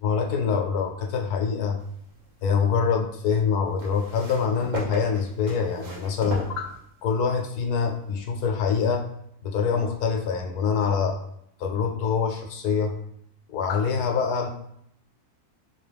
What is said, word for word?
ولكن لو لو كانت الحقيقة هي مجرد فهم أو إدراك، هل ده معناه إن الحقيقة نسبية؟ يعني مثلا كل واحد فينا بيشوف الحقيقة بطريقة مختلفة، يعني بناء على تجربته هو الشخصية، وعليها بقى